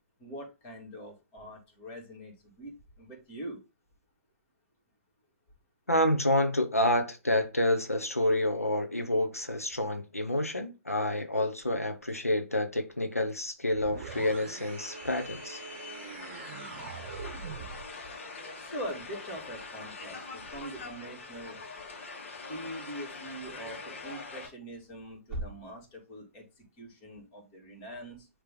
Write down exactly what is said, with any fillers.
What kind of art resonates with, with you? I'm drawn to art that tells a story or evokes a strong emotion. I also appreciate the technical skill of Renaissance patterns. So, a bit of a contrast from the emotional immediacy of Impressionism to the masterful execution of the Renaissance.